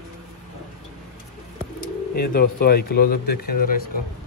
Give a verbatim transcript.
ये दोस्तों आई क्लोजअप देखें ज़रा इसका।